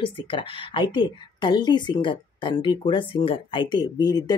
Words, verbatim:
Singer. అయితే తల్లి singer, తండ్రి కూడా సింగర్. అయితే వీరిద్దరు